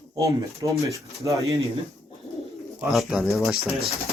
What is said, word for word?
on metre, on beş metre daha yeni yeni atlamaya başlamış. Evet.